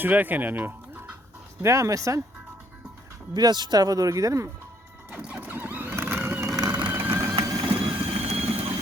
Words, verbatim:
Sürerken yanıyor. Devam et sen. Biraz şu tarafa doğru gidelim.